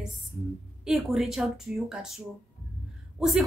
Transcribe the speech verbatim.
mm. I ku reach out to you katru. Usi